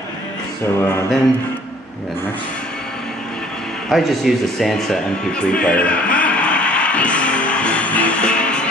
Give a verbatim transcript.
So uh, then, yeah, next, I just use the Sansa M P three player.